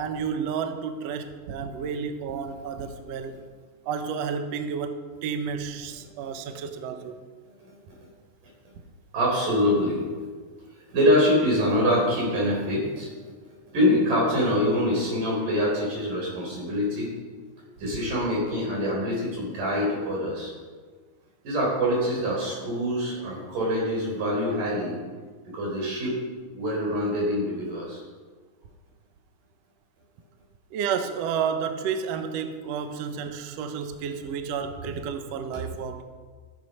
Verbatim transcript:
and you learn to trust and really on others well, also helping your teammates uh, success also. Absolutely. Leadership is another key benefit. Being a captain or even a senior player teaches responsibility, decision making, and the ability to guide others. These are qualities that schools and colleges value highly because they shape well rounded individuals. Yes, uh, the traits, empathy, options, and social skills which are critical for life work.